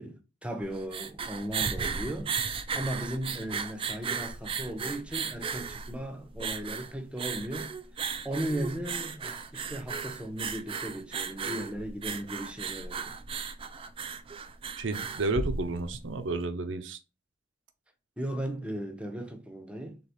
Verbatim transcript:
Tabii o, onlar da oluyor. Ama bizim e, mesai biraz tatlı olduğu için erken çıkma olayları pek de olmuyor. Onun yerine işte hafta sonunu birlikte geçirelim, bir yerlere gidelim gibi şeyler oluyor. Şey, devlet okulundasın ama özel de değilsin. Yo, ben e, devlet okulundayım.